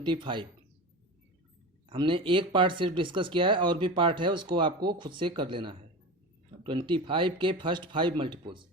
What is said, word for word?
पच्चीस। हमने एक पार्ट सिर्फ डिस्कस किया है, और भी पार्ट है उसको आपको खुद से कर लेना है। पच्चीस के फर्स्ट फाइव मल्टीपल्स